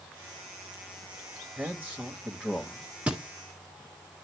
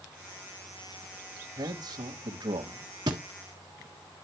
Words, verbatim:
Head saw a draw.